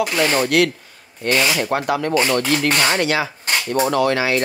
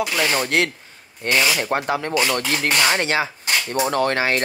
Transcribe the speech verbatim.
lên nồi zin thì em có thể quan tâm đến bộ nồi zin Rim Thái này nha. Thì bộ nồi này